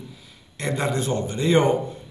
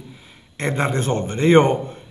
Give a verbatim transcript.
è da risolvere. Io